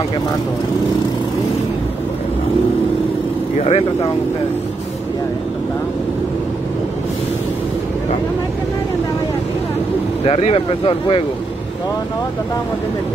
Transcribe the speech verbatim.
Quemando. Y adentro estaban ustedes. Y adentro estaban. Pero yo más que nadie andaba allá arriba. De arriba empezó el fuego. No, no, estábamos en el